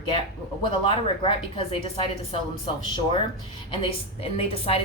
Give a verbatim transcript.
get with a lot of regret because they decided to sell themselves short, and they and they decided